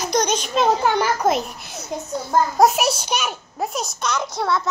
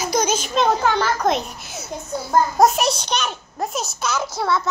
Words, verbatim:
Deixa eu perguntar uma coisa. Vocês querem, vocês querem que eu